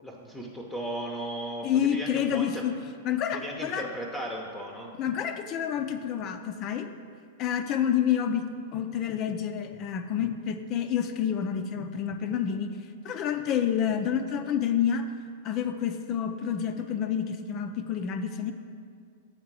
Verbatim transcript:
La, giusto tono, sì, devi credo di sì. Ma ancora, devi anche guarda, interpretare un po', no? Ma ancora che ci avevo anche provato, sai? Eh, c'è uno dei miei hobby, oltre a leggere eh, come per te, io scrivo, lo dicevo prima, per bambini, però durante, il, durante la pandemia avevo questo progetto per bambini che si chiamava Piccoli Grandi Sogni.